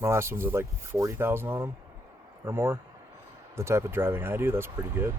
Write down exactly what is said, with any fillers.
My last one's at like forty thousand on them or more. The type of driving I do, that's pretty good.